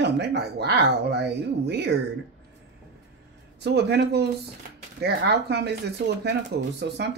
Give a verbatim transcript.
They're like, wow, like, you weird. Two of Pentacles, their outcome is the Two of Pentacles. So something